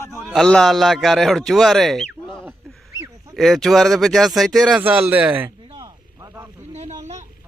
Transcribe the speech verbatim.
अल्लाह अल्लाह करे हुण चुआरे ए चुआरे दे पचास सही तेरह साल दे है।